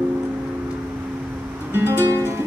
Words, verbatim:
(no speech)